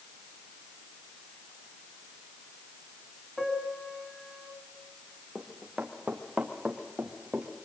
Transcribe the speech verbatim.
(no speech)